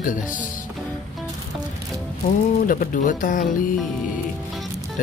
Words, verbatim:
Oke guys. Oh, dapat dua tali.